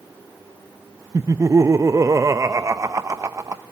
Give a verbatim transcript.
(no speech)